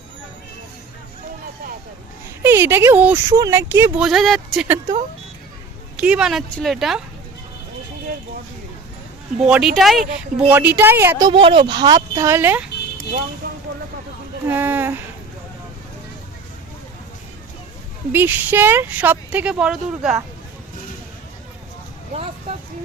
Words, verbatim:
এই এটা কি ওষুধ না কি বোঝা যাচ্ছে না তো, কি বানাচ্ছিল এটা? বডিটাই বডিটাই এত বড় ভাব, তাহলে হ্যাঁ বিশ্বের সব থেকে বড় দুর্গা।